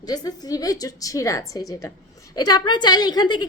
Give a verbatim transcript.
ড্রেসের স্লিভে ছেঁড়া আছে যেটা, এটা আপনারা চাইলে এখান থেকে